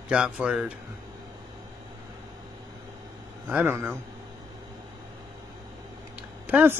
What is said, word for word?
got fired. I don't know. Pass